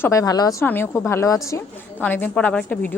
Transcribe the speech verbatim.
সবাই ভালো আছো, আমিও খুব ভালো আছি। অনেকদিন পর আবার একটা ভিডিও